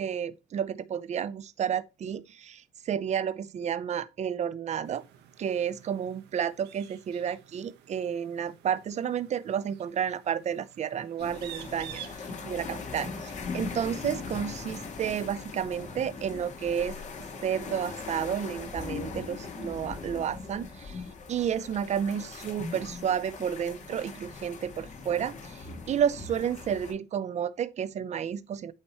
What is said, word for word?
Eh, lo que te podría gustar a ti sería lo que se llama el hornado, que es como un plato que se sirve aquí en la parte, solamente lo vas a encontrar en la parte de la sierra, en lugar de montaña, de la capital. Entonces consiste básicamente en lo que es cerdo asado lentamente, los- lo, lo asan y es una carne súper suave por dentro y crujiente por fuera. Y los suelen servir con mote, que es el maíz cocinado